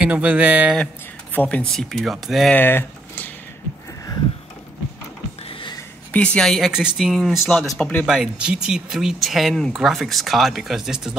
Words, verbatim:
over there, four pin C P U up there. PCIe X sixteen slot is populated by a G T three ten graphics card because this does not